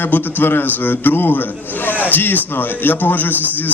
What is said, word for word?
бути тверезою. Друге, дійсно, я погоджуюся зі